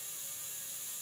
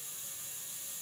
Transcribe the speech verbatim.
(no speech)